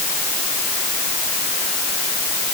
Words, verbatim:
(no speech)